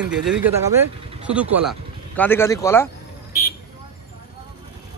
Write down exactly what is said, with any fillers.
দিয়ে যেদিকে তাকাবে শুধু কলা, কাঁধে কাঁধে কলা।